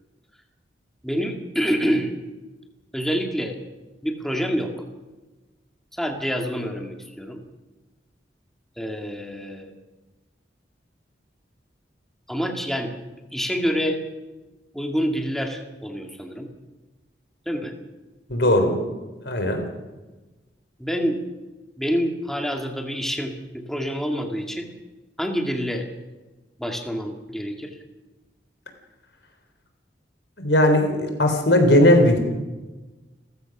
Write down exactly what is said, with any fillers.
Benim özellikle bir projem yok. Sadece yazılım öğrenmek istiyorum. Ee, amaç yani işe göre uygun diller oluyor sanırım. Değil mi? Doğru. Aynen. Ben benim halihazırda bir işim, bir projem olmadığı için hangi dille başlamam gerekir? Yani aslında genel bir